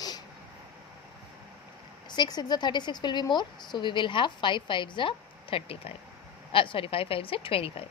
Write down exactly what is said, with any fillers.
six six are thirty-six will be more. So we will have five fives are thirty-five. Uh, sorry, five fives are twenty-five.